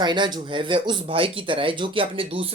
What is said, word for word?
China जो है वह उस भाई की तरह है जो कि अपने दूसरे